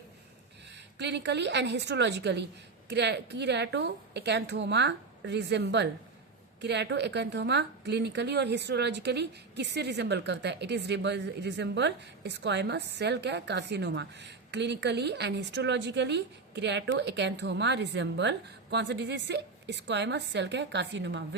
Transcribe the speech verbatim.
Clinically and histologically, keratoacanthoma resemble keratoacanthoma clinically और histologically किससे resemble करता है? It is resemble squamous cell carcinoma. Clinically and histologically keratoacanthoma resemble कौन सा disease से? Squamous cell carcinoma.